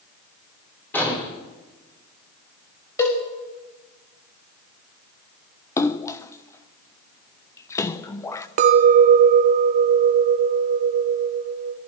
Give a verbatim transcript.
(no speech)